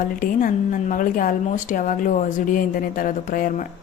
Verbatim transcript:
Quality. ನಾನು ನನ್ನ ಮಗಳಿಗೆ ಆಲ್ಮೋಸ್ಟ್ ಯಾವಾಗಲೂ ಜುಡಿಯೋಯಿಂದನೇ ತರೋದು, ಪ್ರೇಯರ್ ಮಾಡಿ